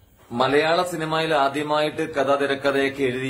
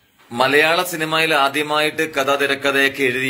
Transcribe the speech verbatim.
മലയാള സിനിമയിൽ ആദ്യമായിട്ട് കഥ തിരക്കഥയൊക്കെ എഴുതി